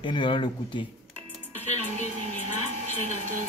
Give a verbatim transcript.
et nous allons l'écouter.